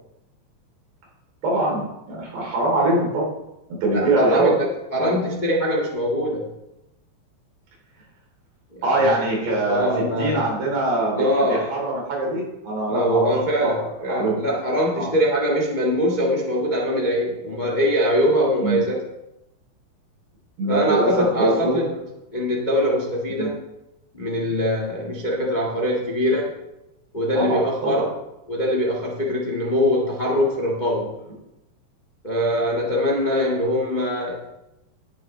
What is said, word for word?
طبعا يعني حرام عليهم طبعا، انت لا بتبيع حرام الهوا. انك حرام تشتري حاجه مش موجوده اه يعني. يعني ك- في اه الدين ما عندنا بي- اه بيحرم الحاجه دي، انا لا ما اه اه اعرفش فعلا بصراحه فعلا معلومه. لا حرام اه تشتري حاجه مش ملموسه ومش موجوده امام العين، امال ايه عيوبها مم. ومميزاتها. لا فانا اعتقد للاسف برضو. اعتقد ان الدوله مستفيده مم. من ال- من الشركات العقاريه الكبيره، وده اللي طبعا بيأخر طبعا. وده اللي بيأخر فكره النمو والتحرك في الرقابه. فنتمنى ان هم